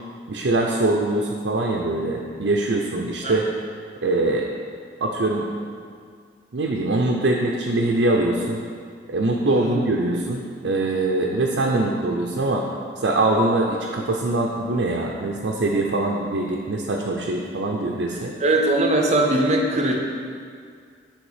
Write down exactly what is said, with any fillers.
bir şeyler sorguluyorsun falan ya böyle. Yaşıyorsun işte e, atıyorum ne bileyim onu mutlu etmek için bir hediye alıyorsun. E, mutlu olduğunu görüyorsun. E, ve sen de mutlu oluyorsun ama mesela aldığında hiç kafasından bu ne ya? Nasıl, nasıl hediye falan diye ne saçma bir şey falan diyor birisi. Evet, onu mesela bilmek kritik.